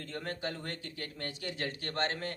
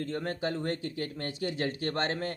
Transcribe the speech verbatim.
video में कल हुए क्रिकेट मैच के रिजल्ट के बारे में